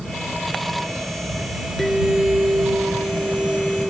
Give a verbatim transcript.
(no speech)